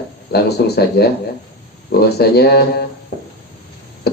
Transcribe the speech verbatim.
langsung saja bahwasanya